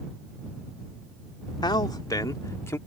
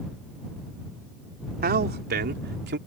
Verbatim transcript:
How, then, can